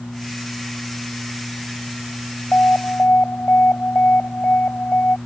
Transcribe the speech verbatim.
(no speech)